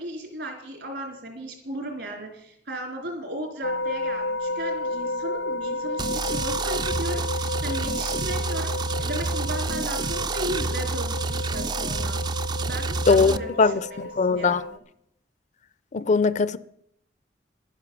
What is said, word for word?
illa ki Allah'ın izniyle bir iş bulurum yani. Hani anladın mı? O raddeye geldim. Çünkü hani insanım, bir insanın şeyini nasıl kaybediyorum, hani yetiştiremiyorum. Demek ki ben benden sonra iyi ne diyormuşum sonra. Ben Doğru, çok haklısın bu konuda. O konuda katıp